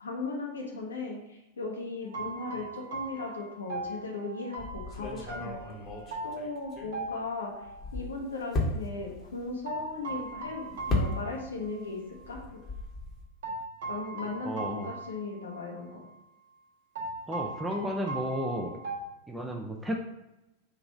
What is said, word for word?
방문하기 전에 여기 문화를 조금이라도 더 제대로 이해하고 So 가고 let's have our 싶어요. own mulch 또 tank too. 뭔가 이분들한테 공손히 할, 말할 수 있는 게 있을까? 만, 만나는 어. 반갑습니다 막 이런 거. 어, 그런 거는 뭐, 이거는 뭐, 택,